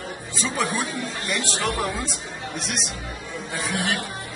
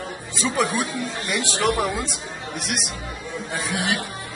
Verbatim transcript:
super guten Menschen da bei uns. Das ist ein Philipp.